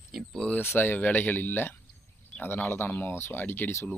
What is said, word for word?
இப்போ விவசாய வேலைகள் இல்லை, அதனால தான் நம்ம அடிக்கடி சொல்லுவோம்.